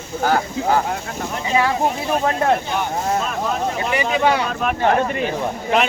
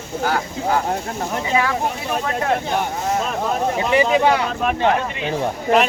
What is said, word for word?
કેટલી બા